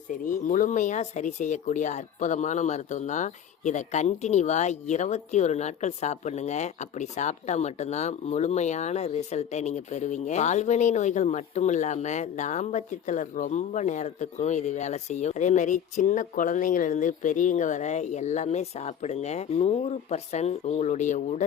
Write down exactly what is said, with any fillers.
சரி முழுமையாக சரி செய்யக்கூடிய அற்புதமான மருத்துவம் தான். இதை கண்டினியூவாக இருபத்தி ஒரு நாட்கள் சாப்பிடுங்க. அப்படி சாப்பிட்டா மட்டும்தான் முழுமையான ரிசல்ட்டை நீங்கள் பெறுவீங்க. பால்வினை நோய்கள் மட்டும் இல்லாமல் தாம்பத்தியத்தில் ரொம்ப நேரத்துக்கும் இது வேலை செய்யும். அதே மாதிரி சின்ன குழந்தைங்கள்லேருந்து பெரியவங்க வர எல்லாமே சாப்பிடுங்க. நூறு பர்சன்ட் உங்களுடைய உடல்